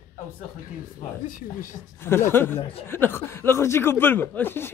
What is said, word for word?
اوسخ كيف صباح. لا خرجي كوب الماء.